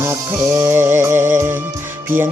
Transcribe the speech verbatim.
หักแพงเพียง